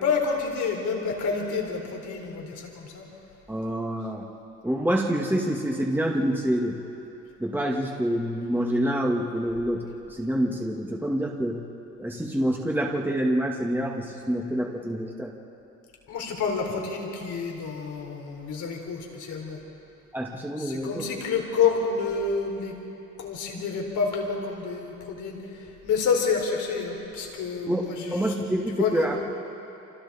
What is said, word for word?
Pas la quantité, même la qualité de la protéine, on va dire ça comme ça. Euh, moi, ce que je sais, c'est bien de mixer les deux. De ne pas juste manger l'un ou l'autre. C'est bien de mixer les deux. Tu ne vas pas me dire que euh, si tu manges que de la protéine animale, c'est meilleur que si tu manges que de la protéine végétale. Moi, je te parle de la protéine qui est dans les haricots spécialement. Ah, spécialement c'est comme si que le corps ne les considérait pas vraiment comme des protéines. Mais ça, c'est à chercher. Hein, parce que ouais, moi, moi, je tu vois, que...